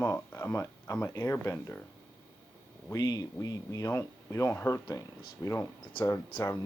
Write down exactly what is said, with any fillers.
I'm a, I'm a, I'm an airbender. We we we don't we don't hurt things. We don't. It's our it's our